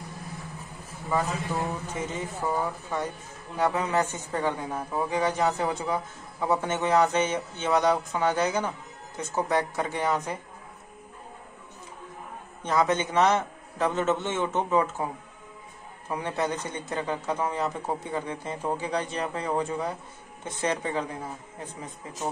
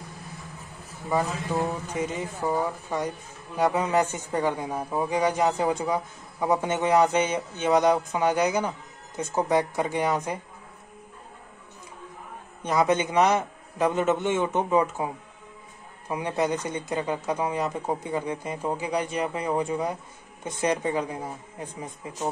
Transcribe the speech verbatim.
One two three four five, यहाँ पे message पे कर देना है। तो ओके गाइस, यहाँ से हो चुका। अब अपने को यहाँ से ये, ये वाला ऑप्शन आ जाएगा ना, तो इसको बैक करके यहाँ से यहाँ पे लिखना है W W YouTube dot com. तो हमने पहले से लिख के रख रखा, तो हम यहाँ पे कॉपी कर देते हैं। तो ओके गाइस, यहाँ पे हो चुका है, तो शेयर पे कर देना है एस एम एस पे। तो